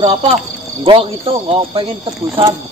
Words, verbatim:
Berapa? Enggak gitu, enggak pengen tebusan.